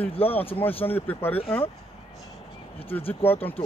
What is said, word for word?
Là, en ce moment, j'en ai préparé un. Je te dis quoi tantôt.